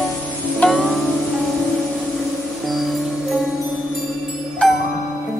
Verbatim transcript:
(no speech)